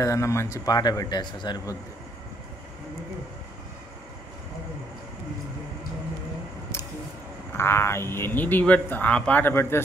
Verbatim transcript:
ఏదన్నా మంచి పాట పెట్టేస్తా సరిపోద్ది. ఎన్నిటికి పెడతా ఆ పాట పెడితే